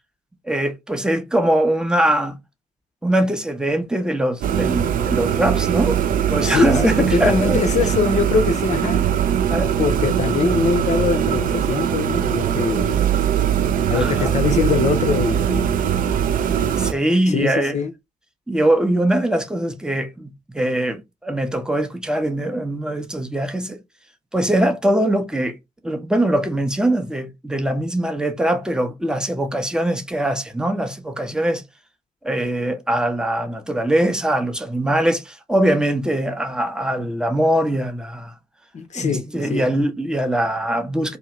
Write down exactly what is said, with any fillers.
eh, pues es como una, un antecedente de los, de, de los raps, ¿no? Pues, sí, exactamente, es eso, yo creo que sí, ajá, porque también me he entrado en la obsesión, a lo que te está diciendo el otro. Sí, sí, y, sí, sí. Y, y una de las cosas que, que me tocó escuchar en, en uno de estos viajes, pues era todo lo que, bueno, lo que mencionas de, de la misma letra, pero las evocaciones que hace, ¿no? Las evocaciones eh, a la naturaleza, a los animales, obviamente a, al amor y a la, sí, este, sí. Y, al, y a la búsqueda